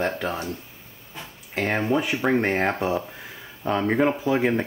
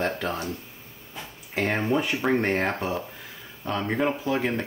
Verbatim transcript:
that done. And once you bring the app up, um, you're going to plug in the